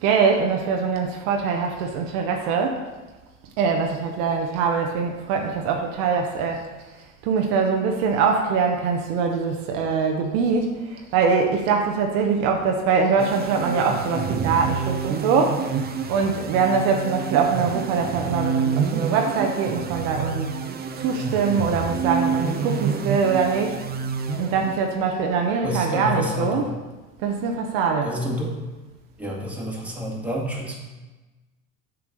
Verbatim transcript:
Geld, und das wäre so ein ganz vorteilhaftes Interesse, äh, was ich halt leider nicht habe. Deswegen freut mich das auch total, dass äh, du mich da so ein bisschen aufklären kannst über dieses äh, Gebiet. Weil ich dachte tatsächlich auch, dass, weil in Deutschland hört man ja auch sowas wie Datenschutz und so. Und wir haben das ja zum Beispiel auch in Europa, dass man immer auf so eine Website geht, muss man da irgendwie zustimmen oder muss sagen, ob man die Cookies will oder nicht. Und das ist ja zum Beispiel in Amerika gar nicht so. Das ist eine Fassade. Das ist ja, das ist eine Fassade. Datenschutz.